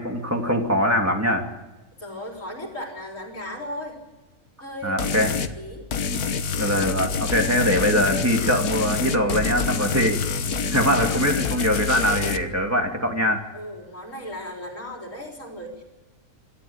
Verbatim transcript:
Cũng không không khó làm lắm nhờ. Rồi, khó nhất đoạn là rán cá thôi. Hơi à, ok. Rồi, rồi, rồi. Ok, thế để bây giờ khi chợ mua ít đồ lên nhá, xong có gì nếu mà là không biết không nhớ cái đoạn nào thì để tớ gọi cho cậu nha. Ừ, món này là là no rồi đấy, xong rồi